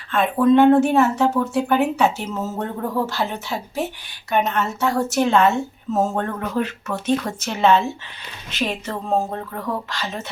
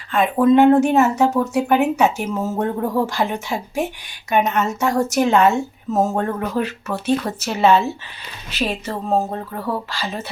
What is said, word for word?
আর অন্যান্য দিন আলতা পরতে পারেন, তাতে মঙ্গল গ্রহ ভালো থাকবে, কারণ আলতা হচ্ছে লাল, মঙ্গল গ্রহর প্রতীক হচ্ছে লাল, সেহেতু মঙ্গল গ্রহ ভালো